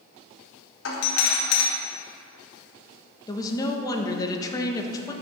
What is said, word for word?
It was no wonder that a train of twenty